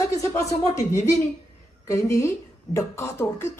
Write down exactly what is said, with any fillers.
ਕਿਸੇ ਪਾਸੇ ਮੋਟੀ ਦੀਦੀ ਨਹੀਂ ਕਹਿੰਦੀ ਡੱਕਾ ਤੋੜ ਕੇ